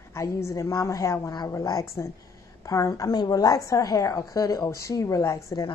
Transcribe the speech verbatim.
I use it in mama hair when I relax and perm. I mean, relax her hair or cut it, or she relax it and I